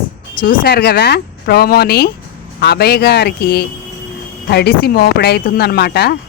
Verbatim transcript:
చూశారు కదా ప్రోమోని. అభయ్ గారికి తడిసి మోపుడవుతుందనమాట.